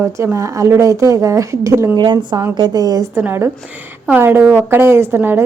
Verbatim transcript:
వచ్చే మా అల్లుడైతే ఇక లుంగి డాన్స్ సాంగ్ అయితే వేస్తున్నాడు. వాడు ఒక్కడే వేస్తున్నాడు.